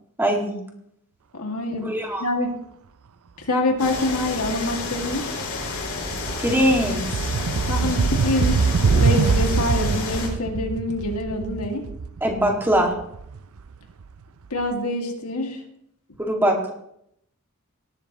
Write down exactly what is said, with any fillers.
Ay, Ay, porque Julián. sabe, sabe personayla oynamak istedim. Prince. Aa, Prince, Prince vesaire bunların türevlerinin genel adı ne? E bakla. Biraz değiştir. Kuru bak.